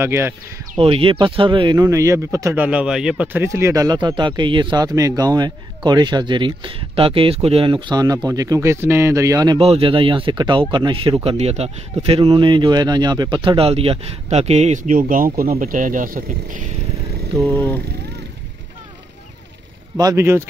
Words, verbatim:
आ गया है। और ये पत्थर इन्होंने ये अभी पत्थर डाला हुआ है, ये पत्थर इसलिए डाला था ताकि ये साथ में एक गांव है कौड़े शाह जेरी, ताकि इसको जो है नुकसान ना पहुंचे, क्योंकि इसने दरिया ने बहुत ज़्यादा यहाँ से कटाव करना शुरू कर दिया था। तो फिर उन्होंने जो है ना यहाँ पे पत्थर डाल दिया ताकि इस जो गाँव को ना बचाया जा सके। तो बाद में जो